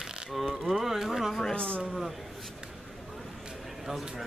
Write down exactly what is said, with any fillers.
Uh, wait, wait, hold on, Chris. Hold on, hold on. That was a